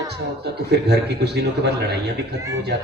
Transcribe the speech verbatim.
अच्छा होता तो फिर घर की कुछ दिनों के बाद लड़ाइयाँ भी खत्म हो जाती।